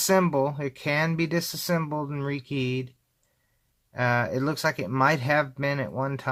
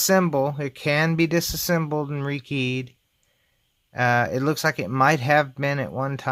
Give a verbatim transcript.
Disassemble. It can be disassembled and rekeyed. Uh, it looks like it might have been at one time.